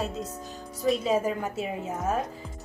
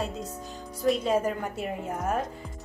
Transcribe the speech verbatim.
This suede leather material.